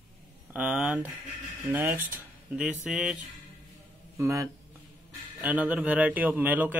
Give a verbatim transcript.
and next this is another variety of mallow